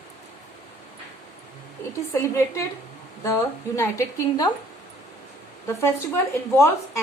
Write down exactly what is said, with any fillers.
It is celebrated the United Kingdom. The festival involves